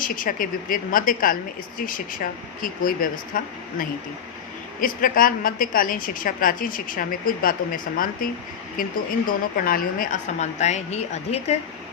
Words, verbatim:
शिक्षा के विपरीत मध्यकाल में स्त्री शिक्षा की कोई व्यवस्था नहीं थी। इस प्रकार मध्यकालीन शिक्षा प्राचीन शिक्षा में कुछ बातों में समान थी, किंतु इन दोनों प्रणालियों में असमानताएं ही अधिक